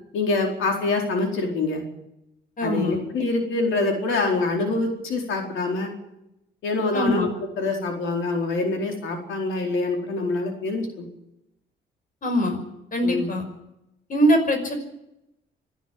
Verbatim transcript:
நீங்க ஆசையா சமைச்சிருப்பீங்க. அது ஆமா, எப்படி இருக்குன்றத கூட அவங்க அனுபவிச்சு சாப்பிடாம, ஏனோ ஆமா, தானோன்னு குடுக்கறத சாப்பிடுவாங்க. அவங்க வயிறு நெறைய சாப்பிட்டாங்களா இல்லையான்னு கூட நம்மளால தெரிஞ்சுக்க முடியும். ஆமா. ம். கண்டிப்பா. இந்த பிரச்சனை